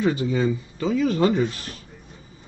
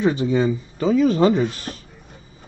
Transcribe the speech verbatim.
Hundreds again. Don't use hundreds.